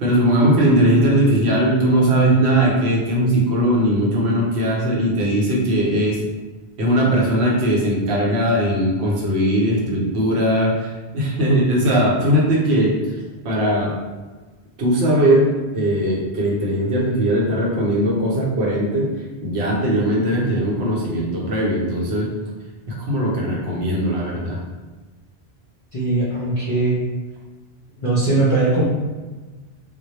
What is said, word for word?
Pero supongamos que la inteligencia artificial, tú no sabes nada de qué, qué es un psicólogo, ni mucho menos qué hace, y te dice que es, es una persona que se encarga en construir estructuras. O sea, fíjate que para tú saber eh, que la inteligencia artificial está respondiendo cosas coherentes, ya anteriormente debes tener un conocimiento previo. Entonces, es como lo que recomiendo, la verdad. Sí, aunque no sé, me parece como